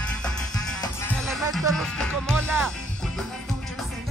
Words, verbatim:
El Ernesto Rústico Mola.